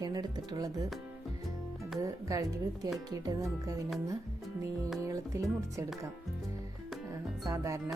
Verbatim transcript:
ആണ് എടുത്തിട്ടുള്ളത്. അത് കഴുകി വൃത്തിയാക്കിയിട്ട് നമുക്ക് അതിനൊന്ന് നീളത്തിൽ മുറിച്ചെടുക്കാം. സാധാരണ